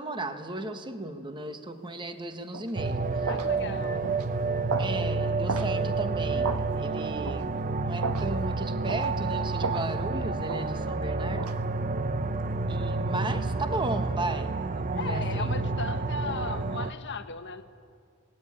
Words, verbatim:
namorados, hoje é o segundo, né? Eu estou com ele há dois anos e meio. Que legal. É, deu certo também. Ele não é tão aqui de perto, né? Eu sou de Guarulhos, ele é de São Bernardo. E, mas tá bom, vai. É, é uma distância